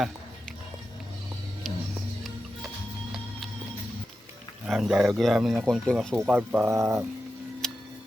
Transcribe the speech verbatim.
Ayan, lalagyan namin ng konting asukal para